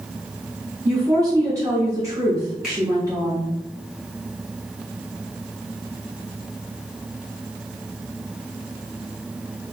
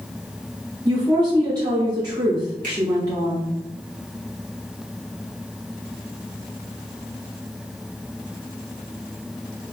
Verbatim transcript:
You force me to tell you the truth, she went on.